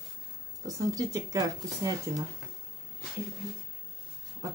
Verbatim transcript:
Посмотрите, какая вкуснятина.